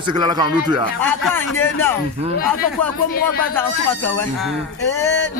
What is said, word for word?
Sekala kan lutu ya. Aka inde na. Aka kwa kwa mo ba za so atawe. Eh